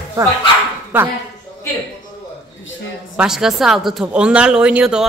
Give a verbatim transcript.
Bak bak. Başkası aldı top. Onlarla oynuyordu o.